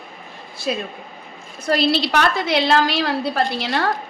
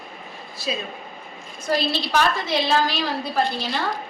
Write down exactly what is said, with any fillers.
சரி, okay. So இன்னைக்கு பார்த்தது எல்லாமே வந்து பார்த்தீங்கன்னா